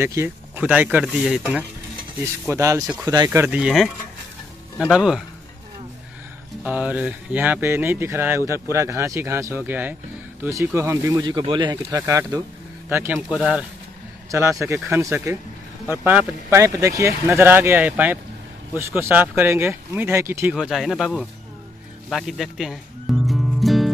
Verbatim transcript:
देखिए खुदाई कर दी है, इतना इस कोदाल से खुदाई कर दिए हैं ना बाबू। और यहाँ पे नहीं दिख रहा है, उधर पूरा घास ही घास हो गया है। तो इसी को हम बीमू जी को बोले हैं कि थोड़ा काट दो ताकि हम कोदाल चला सके, खन सके। और पाइप पाइप देखिए नज़र आ गया है पाइप, उसको साफ करेंगे, उम्मीद है कि ठीक हो जाए ना बाबू। बाकी देखते हैं।